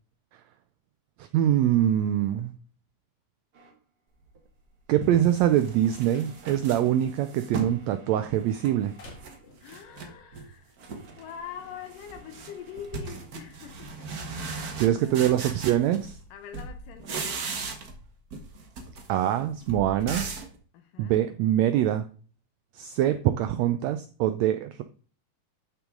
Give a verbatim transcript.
Hmm, ¿Qué princesa de Disney es la única que tiene un tatuaje visible? ¡Wow! Esa la puse difícil. ¿Quieres que te dé las opciones? A ver, dame opciones. A. Moana. Ajá. B. Mérida. C. Pocahontas. O D.